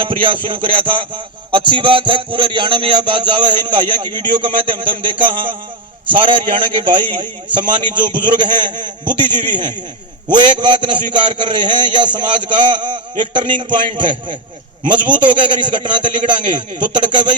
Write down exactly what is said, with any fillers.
प्रयास शुरू कराया था। अच्छी बात है, पूरे हरियाणा में यह बात जावा है। इन भाइयों की वीडियो के माध्यम से हम देखा हाँ, सारे हरियाणा के भाई सम्मानित जो बुजुर्ग हैं, बुद्धिजीवी हैं, वो एक बात न स्वीकार कर रहे हैं, यह समाज का एक टर्निंग पॉइंट है। मजबूत होकर अगर इस घटना से लिगड़ांगे तो तड़के भाई